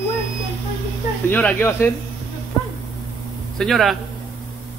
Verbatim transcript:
Señora, ¿qué va a hacer? Señora.